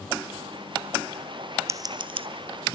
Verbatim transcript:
(no speech)